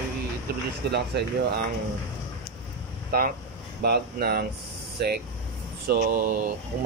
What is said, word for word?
I-introduce ko lang sa inyo ang tank bag ng S E C. So,